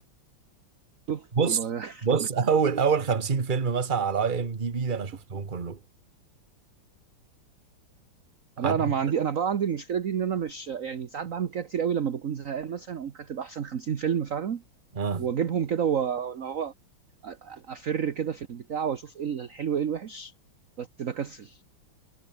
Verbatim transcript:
شوف بص والله. بص اول اول خمسين فيلم مثلا على اي ام دي بي ده انا شفتهم كلهم. انا انا ما عندك؟ عندي انا بقى عندي المشكله دي ان انا مش يعني ساعات بعمل كده كتير قوي لما بكون زهقان مثلا اقوم كاتب احسن خمسين فيلم فعلا اه. واجيبهم كده واللي هو افر كده في البتاع واشوف ايه الحلو ايه الوحش. بس بكسل.